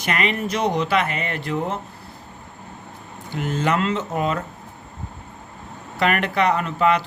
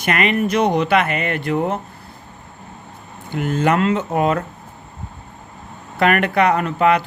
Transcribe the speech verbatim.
shine जो होता है, जो लंब और कर्ण का अनुपात